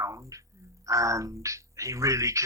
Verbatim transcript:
and he really